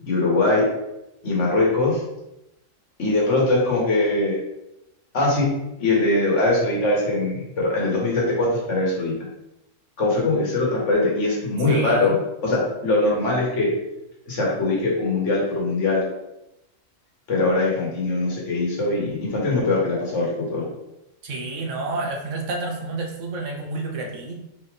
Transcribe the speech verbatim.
y Uruguay y Marruecos, y de pronto es como que, ah, sí, y el de Arabia Saudita es en, pero en el dos mil treinta y cuatro es en Arabia Saudita. Como fue como que cero transparente, y es muy Sí, raro. O sea, lo normal es que se adjudique un mundial por un mundial, pero ahora Infantino no sé qué hizo, y Infantino es lo peor que le ha pasado al fútbol. sí, no, al final está transformando el fútbol en algo muy lucrativo.